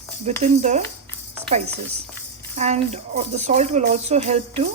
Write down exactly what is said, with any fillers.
within the spices, and the salt will also help to